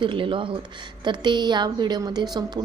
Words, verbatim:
फिरलेलो आहोत. तर ते या व्हिडिओमध्ये संपूर्ण